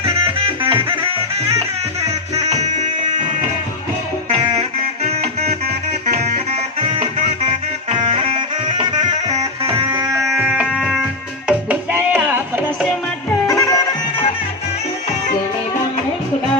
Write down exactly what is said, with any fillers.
budaya berasal mata.